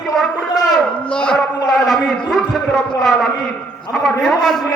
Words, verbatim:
বড় করে দাও আল্লাহ রাব্বুল আলামিন দূর থেকে রব্বুল আলামিন আমার মেহমান